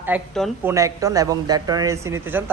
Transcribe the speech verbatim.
এক টন, পৌনে এক টন এবং দেড় টনের এসি নিতে চান